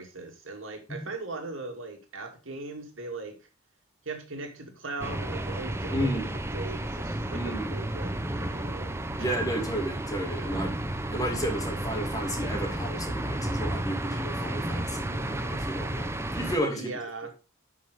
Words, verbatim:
choices. And like I find a lot of the like app games, they like you have to connect to the cloud. Like, mm. Mm. Yeah, no, totally, totally. And like, and like you said, it's like Final Fantasy ever playing something like this. It's not like the original Final Fantasy. You feel like it's yeah.